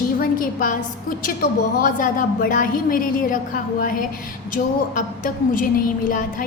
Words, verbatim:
जीवन के पास कुछ तो बहुत ज़्यादा बड़ा ही मेरे लिए रखा हुआ है जो अब तक मुझे नहीं मिला था।